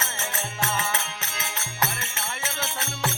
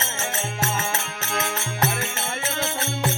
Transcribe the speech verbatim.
(no speech)